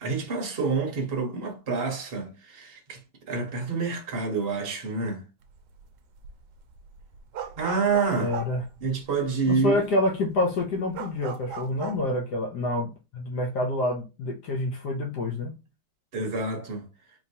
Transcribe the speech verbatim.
A gente passou ontem por alguma praça que era perto do mercado, eu acho, né? Ah, Era. a gente pode Não foi ir. aquela que passou que não podia, o cachorro. Não, não era aquela. Não, é do mercado lá de- que a gente foi depois, né? Exato.